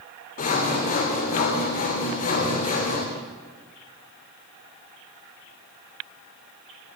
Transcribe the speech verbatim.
(no speech)